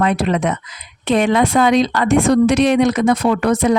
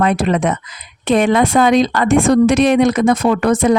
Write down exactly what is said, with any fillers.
ആയിട്ടുള്ളത്. കേരള സാരിയിൽ അതിസുന്ദരിയായി നിൽക്കുന്ന ഫോട്ടോസ് എല്ലാം